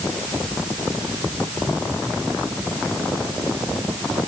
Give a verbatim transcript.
(no speech)